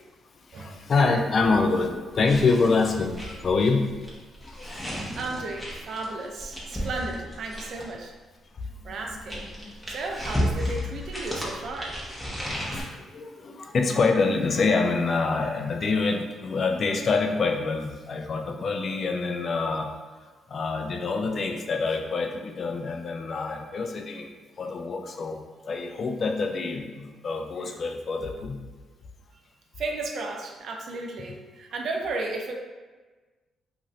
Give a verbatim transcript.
Hi, I'm all good. Thank you for asking. How are you? I'm doing fabulous. Splendid. Thank you so much for asking. So, how is the day treating you so far? It's quite early to say. I mean, uh, the day went, uh, they started quite well. I got up early and then uh, uh, did all the things that are required to be done, and then uh, I was ready for the work. So I hope that the day uh, goes well further too. Fingers crossed. Absolutely. And don't worry, if it